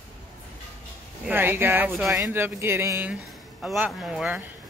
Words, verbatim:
Yeah, Alright, you guys, so I ended up getting a lot more.